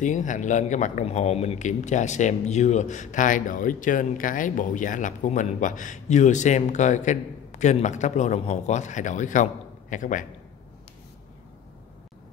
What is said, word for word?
tiến hành lên cái mặt đồng hồ, mình kiểm tra xem vừa thay đổi trên cái bộ giả lập của mình và vừa xem coi cái trên mặt táp lô đồng hồ có thay đổi không ha các bạn.